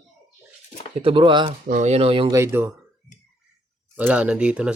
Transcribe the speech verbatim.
Ito bro ah. Oh, yan oh, yung guide oh. Wala, nandito na